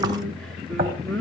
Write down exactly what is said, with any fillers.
Mm-hmm.